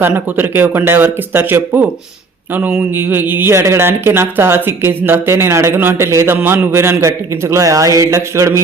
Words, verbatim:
కన్న కూతురికి ఇవ్వకుండా ఎవరికి ఇస్తారు చెప్పు? నువ్వు ఇవి అడగడానికే నాకు చాలా సిగ్గేసింది అత్తే. నేను అడగను అంటే లేదమ్మా నువ్వే నన్ను గట్టికించగలవు. ఆ ఏడు లక్షలు కూడా మీ